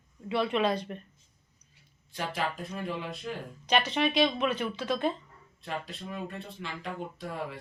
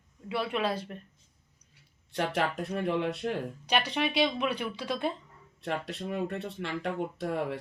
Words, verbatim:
জল চলে আসবে। চার চারটার সময় জল আসে? চারটার সময় কে বলেছে উঠতে তোকে? চারটের সময় উঠে তো স্নানটা করতে হবে।